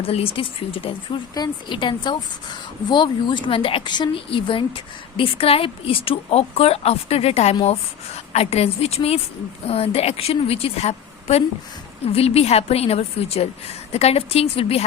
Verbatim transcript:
The list is future tense. Future tense is a tense of verb used when the action event described is to occur after the time of utterance, which means uh, the action which is happen will be happen in our future. The kind of things will be